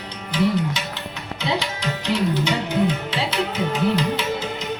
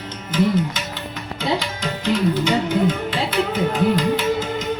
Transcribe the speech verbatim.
Dim, left, dim, left, dim, left, dim.